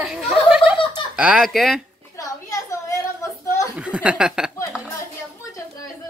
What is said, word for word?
Ah, ¿qué? Travieso, era mostó. Bueno, no hacía mucho travieso.